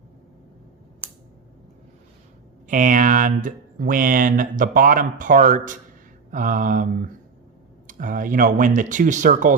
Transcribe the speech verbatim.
And when the bottom part, um, uh, you know, when the two circles